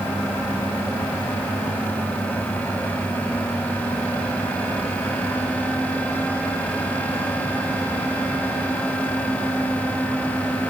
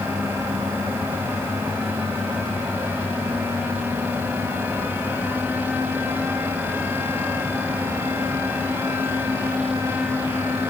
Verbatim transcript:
(no speech)